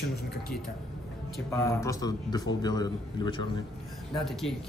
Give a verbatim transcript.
нужны какие-то, типа... Ну, просто дефолт белый, либо черный. Да, такие